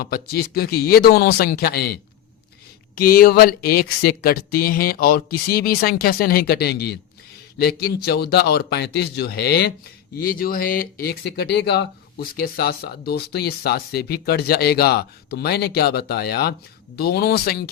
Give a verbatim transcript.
पच्चीस, क्योंकि ये दोनों संख्याएं केवल एक से कटती हैं और किसी भी संख्या से नहीं कटेंगी। लेकिन चौदह और पैंतीस जो है ये जो है एक से कटेगा, उसके साथ साथ दोस्तों ये सात से भी कट जाएगा। तो मैंने क्या बताया, दोनों संख्या